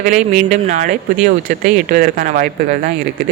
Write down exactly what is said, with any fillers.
விலை மீண்டும் நாளை புதிய உச்சத்தை எட்டுவதற்கான வாய்ப்புகள் தான் இருக்குது.